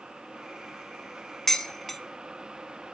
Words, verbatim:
(no speech)